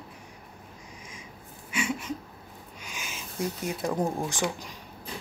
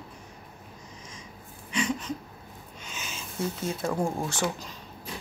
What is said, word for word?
Kikita umuusok.